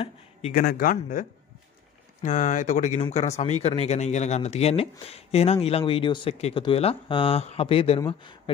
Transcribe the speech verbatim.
ඉගෙන ගන්න. එතකොට ගිණුම් කරන සමීකරණය ගැන ඉගෙන ගන්න තියෙන්නේ. එහෙනම් ඊළඟ වීඩියෝස් එක්ක එකතු වෙලා අපේ දැනුම